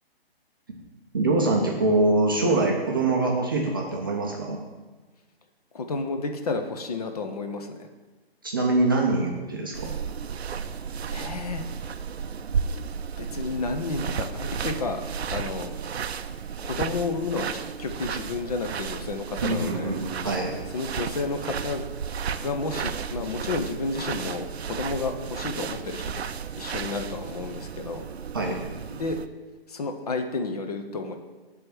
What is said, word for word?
りょうさんってこう、将来子供が欲しいとかって思いますか？子供できたら欲しいなとは思いますね。ちなみに何人予定ですか？別に何人かっていうか、あの子供を産むのは結局自分じゃなくて女性の方なので、はい。その女性の方がもし、まあ、もちろん自分自身も子供が欲しいと思って一緒になるとは思うんですけど、はい。でその相手によると思